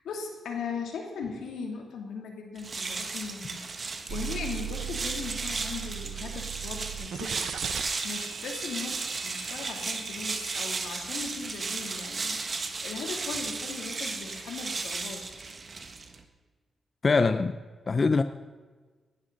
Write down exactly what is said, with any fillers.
بُص، أنا شايفة إن في نقطة مهمة جدًا في الموضوع المهم، وهي إن الواحد لازم يكون عنده هدف واضح للحياة، مش بس إن هو يشتغل عشان فلوس أو عشان يفيد بديل يعني، الهدف هو اللي بيخلّي الواحد يتحمل الصعوبات. فعلا تحديد